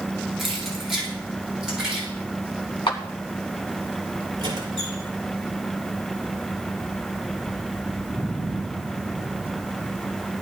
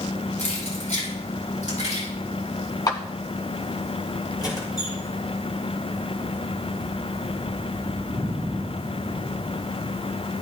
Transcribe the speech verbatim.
(no speech)